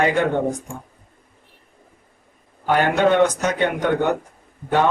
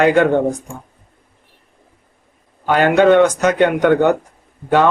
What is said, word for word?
आयकर व्यवस्था। आयंगर व्यवस्था के अंतर्गत गांव